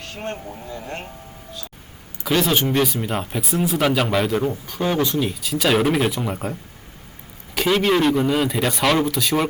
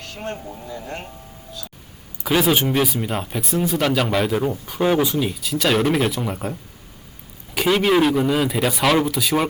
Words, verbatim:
힘을 못 내는. 그래서 준비했습니다. 백승수 단장 말대로 프로야구 순위 진짜 여름이 결정날까요? 케이비오 리그는 대략 사월부터 시월